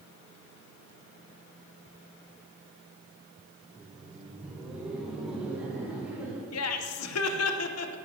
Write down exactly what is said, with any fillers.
Yes!